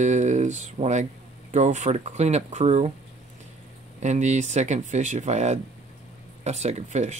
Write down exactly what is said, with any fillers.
is when I go for the cleanup crew, and the second fish if I add a second fish.